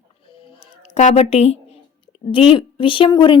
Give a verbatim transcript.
కాబట్టి ఈ విషయం గురించి